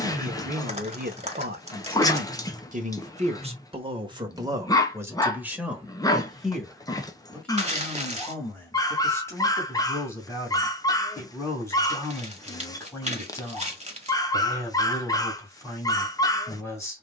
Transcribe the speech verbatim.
Arena where he had fought and trained, giving fierce blow for blow, was it to be shown. Here, looking down on the homeland, with the strength of his rules about him, it rose dominantly and claimed its own. But I have little hope of finding it unless